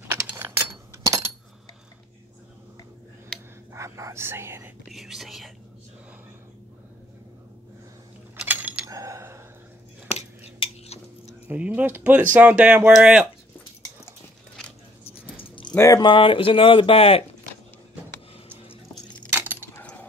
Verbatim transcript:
I'm not seeing it. Do you see it? Well, you must have put it some damn where else. Never mind, it was in the other bag.